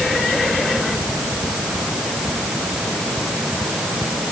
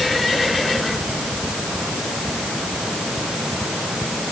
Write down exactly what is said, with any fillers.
(no speech)